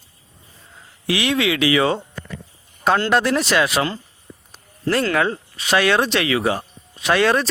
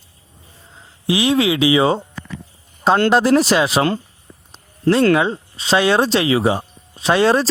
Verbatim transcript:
ഈ വീഡിയോ കണ്ടതിന് ശേഷം നിങ്ങൾ ഷെയർ ചെയ്യുക ഷെയർ